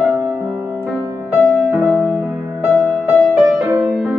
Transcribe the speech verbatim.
(no speech)